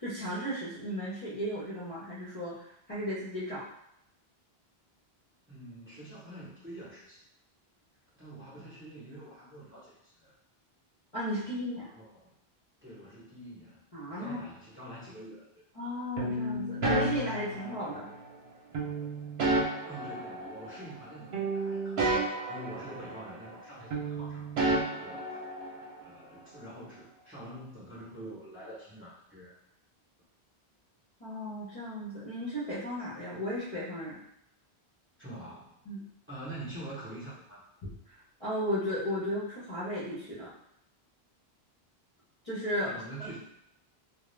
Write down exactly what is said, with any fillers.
就强制实习，你们是也有这个吗？还是说还是得自己找？嗯，学校好像有推荐实习，但是我还不太确定，因为我还没有了解这些。啊，你是第一年？对，我是第一年，刚来，就刚来几个月。哦，这样子，那适应的还是挺好的。嗯，对对，我适应环境还可以，因为我是个北方人，那会儿上学特别好上，呃，然后上完本科之后来的挺远的，是。哦，这样子，您是北方哪的呀？我也是北方人。是吧？嗯。呃，那你听我的口音像什么？呃，我觉我觉得是华北地区的。就是。